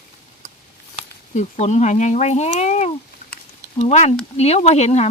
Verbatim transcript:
ถือฝนค่ะใหญ่ไว้แห้งมือว่านเลี้ยวบ่เห็นค่ะ